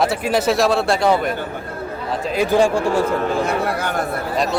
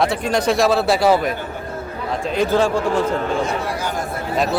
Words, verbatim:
আচ্ছা কিনা শেষে আবার দেখা হবে। আচ্ছা এই জোড়া কত বলছেন? এক লাখ